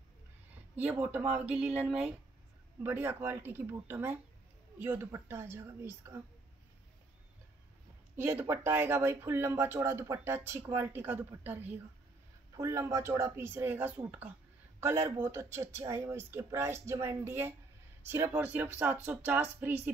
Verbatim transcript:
ये बॉटम आएगी लीलन में ही, बढ़िया क्वालिटी की बॉटम है। यो दुपट्टा आ जाएगा भाई इसका। ये दुपट्टा आएगा भाई फुल लंबा चौड़ा दुपट्टा, अच्छी क्वालिटी का दुपट्टा रहेगा, फुल लंबा चौड़ा पीस रहेगा सूट का। कलर बहुत अच्छे अच्छे आए हुए। इसके प्राइस जमेंडी है सिर्फ और सिर्फ सात सौ पचास फ्री